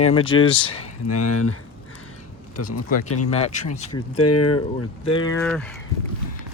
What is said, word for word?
damages, and then doesn't look like any mat transferred there or there.